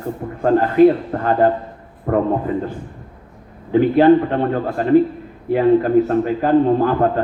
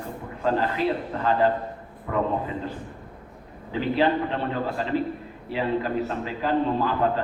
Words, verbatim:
keputusan akhir terhadap promo vendors. Demikian pertanggung jawab akademik yang kami sampaikan. Mohon maaf atas